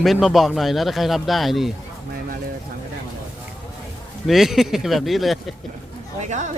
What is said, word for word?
เม้นมาบอกหน่อยนะถ้าใครทำได้นี่ไม่มาเลยทำก็ได้มาเลยนี่แบบนี้เลย